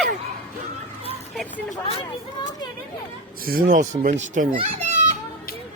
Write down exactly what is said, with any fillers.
Hepsini bana ver. Sizin olsun, ben istemiyorum.